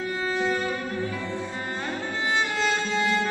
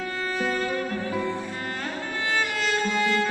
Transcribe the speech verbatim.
(no speech)